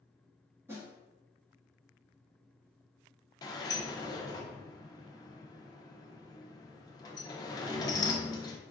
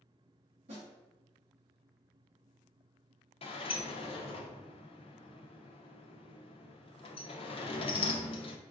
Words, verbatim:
(no speech)